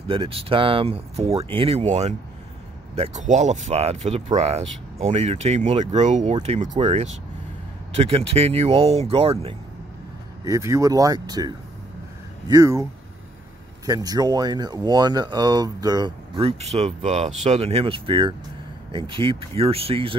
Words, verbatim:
that it's time for anyone that qualified for the prize on either Team Will It Grow or Team Aquarius to continue on gardening. If you would like to, you can join one of the groups of uh, Southern Hemisphere and keep your season